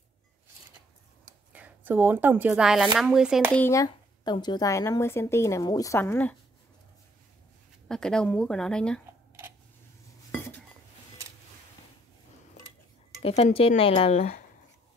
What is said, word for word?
Số bốn tổng chiều dài là năm mươi xăng ti mét nhá. Tổng chiều dài năm mươi xăng ti mét này, mũi xoắn này. Và cái đầu mũi của nó đây nhá. Cái phần trên này là